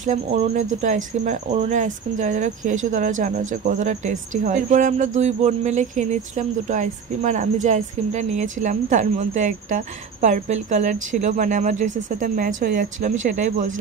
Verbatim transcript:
অরুণের দুটো আইসক্রিম, আর অরুণের আইসক্রিম যারা যারা খেয়েছো তারা জানো যে কতটা টেস্টি হয়। এরপরে আমরা দুই বোন মিলে খেয়ে নিচ্ছিলাম দুটো আইসক্রিম, আর আমি যে আইসক্রিমটা নিয়েছিলাম তার মধ্যে একটা পার্পল কালার ছিল, মানে আমার ড্রেসের সাথে ম্যাচ হয়ে যাচ্ছিলো, আমি সেটাই বলছিলাম।